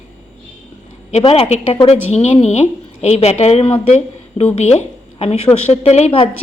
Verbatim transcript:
এবার এক একটা করে ঝিঙে নিয়ে এই ব্যাটারের মধ্যে ডুবিয়ে আমি সর্ষের তেলেই ভাজছি।